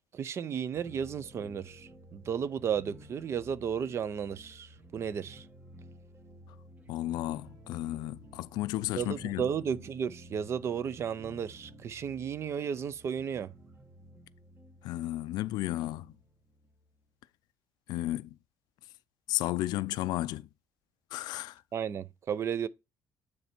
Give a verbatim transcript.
Kışın giyinir, yazın soyunur. Dalı budağı dökülür, yaza doğru canlanır. Bu nedir? Valla e, aklıma çok saçma bir Dalı şey geldi. budağı dökülür, yaza doğru canlanır. Kışın giyiniyor, yazın soyunuyor. E, ne bu ya? E, sallayacağım çam ağacı. Aynen, kabul ediyorum.